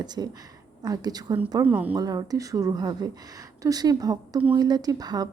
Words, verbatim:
আছে, আর কিছুক্ষণ পর মঙ্গল আরতি শুরু হবে। তো সেই ভক্ত মহিলাটি ভাব